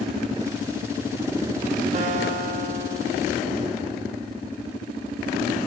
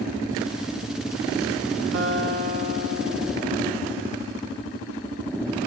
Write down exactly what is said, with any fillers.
(no speech)